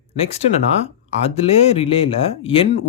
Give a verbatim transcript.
next என்னன்னா அதிலே ரிலேயில் என்